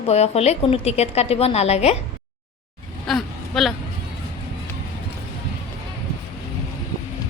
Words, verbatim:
বয়স হলে কোনো টিকেট কাটিব নালাগে। বলো